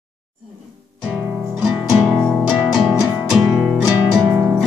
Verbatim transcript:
(no speech)